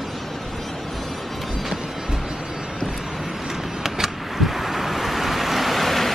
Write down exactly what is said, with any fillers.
(no speech)